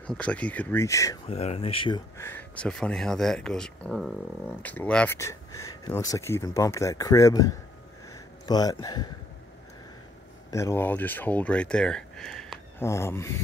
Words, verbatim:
Looks like he could reach without an issue. So funny how that goes to the left. And it looks like he even bumped that crib. But that'll all just hold right there. Um,